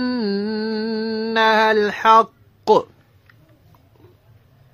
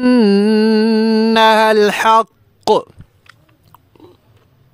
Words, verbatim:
إنها الحق